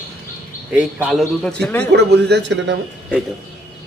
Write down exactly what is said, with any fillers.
এই কালো দুটো ছেলে কি করে বোঝা যায় ছেলে নামে? এই তো